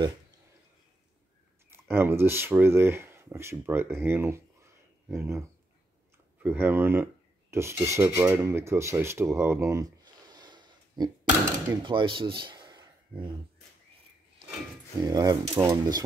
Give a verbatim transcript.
hammer this through there, actually break the handle, and uh, through hammering it just to separate them because they still hold on in, in places. Yeah. Yeah, I haven't primed this one.